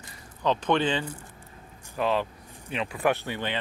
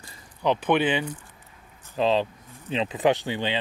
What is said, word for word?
uh, put in, uh, you know, professionally land.